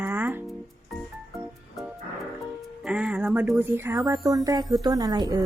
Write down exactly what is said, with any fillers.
อ่าเรามาดูสิคะว่าต้นแรกคือต้นอะไรเอ่ย